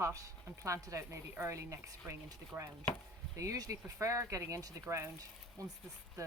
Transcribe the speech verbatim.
pot and plant it out maybe early next spring into the ground. They usually prefer getting into the ground once this, the